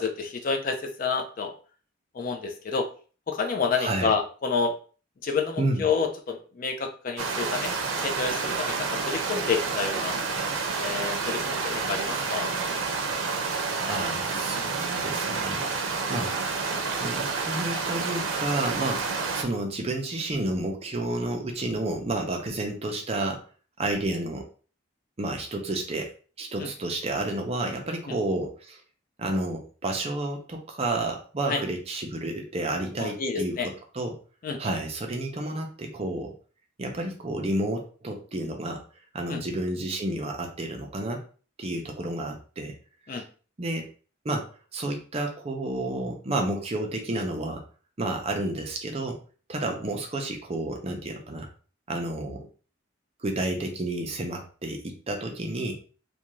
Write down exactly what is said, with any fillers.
って非常に大切だなと思うんですけど、他にも何はい。かこの自分の目標うん。をちょっと明確化にするため、明確にするためになんか取り組んできたような、ええ、取り組みって何かありますか？ああ、そうですね。まあ、取り組みというか、まあ、その自分自身の目標のうちの、まあ、漠然としたアイデアの、まあ、一つして一うん、つとしてあるのは、やっぱりうん。こう、あの、場所とかははい。フレキシブルでありたあ、いいっていうこいですね。とと、うん、はい、それに伴ってこう、やっぱりこうリモートっていうのが、あの、うん、自分自身には合っているのかなっていうところがあって、うん、で、まあ、そういったこう、まあ、目標的なのは、まあ、あるんですけど、ただもう少しこう、なんていうのかな、あの、具体的に迫っていった時に